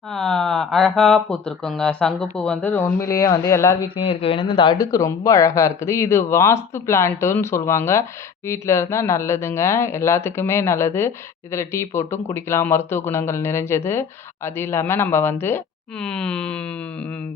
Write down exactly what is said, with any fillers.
அழகா பூத்திருக்குங்க. சங்குப்பூ வந்து உண்மையிலேயே வந்து எல்லார் வீட்லேயும் இருக்க வேண்டியது. இந்த அடுக்கு ரொம்ப அழகாக இருக்குது. இது வாஸ்து பிளான்ட்டுன்னு சொல்லுவாங்க. வீட்டில் இருந்தால் நல்லதுங்க, எல்லாத்துக்குமே நல்லது. இதில் டீ போட்டும் குடிக்கலாம், மருத்துவ குணங்கள் நிறைஞ்சது. அது இல்லாமல் நம்ம வந்து